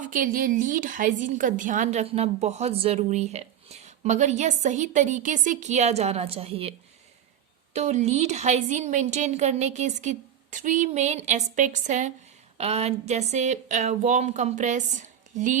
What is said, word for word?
के लिए lead hygiene का ध्यान रखना बहुत ज़रूरी है, मगर यह सही तरीके से किया जाना चाहिए। तो लीड हाइजीन मेंटेन करने के इसकी थ्री मेन एस्पेक्ट्स हैं, जैसे वार्म कंप्रेस, लीड